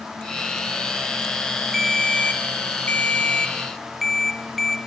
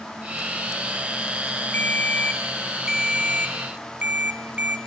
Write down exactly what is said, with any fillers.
(no speech)